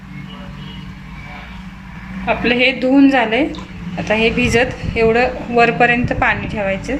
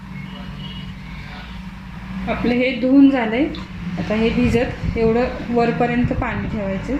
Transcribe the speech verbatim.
आपलं हे धुवून झालंय. आता हे भिजत एवढं वरपर्यंत पाणी ठेवायचं.